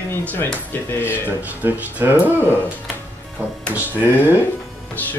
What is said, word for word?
にいちまいつけて、きたきたきた、カットして。